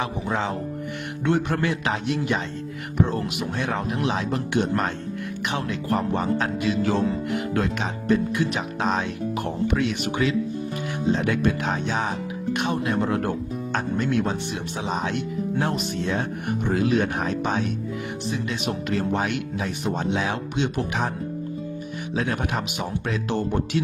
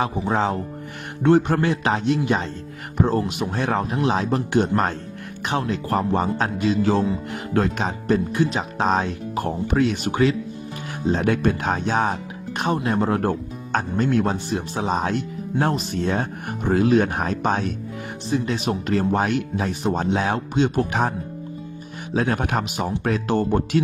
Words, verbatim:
ของเราด้วยพระเมตตายิ่งใหญ่พระองค์ทรงให้เราทั้งหลายบังเกิดใหม่เข้าในความหวังอันยืนยงโดยการเป็นขึ้นจากตายของพระเยซูคริสต์และได้เป็นทายาทเข้าในมรดกอันไม่มีวันเสื่อมสลายเน่าเสียหรือเลือนหายไปซึ่งได้ทรงเตรียมไว้ในสวรรค์แล้วเพื่อพวกท่านและในพระธรรมสองเปโตรบทที่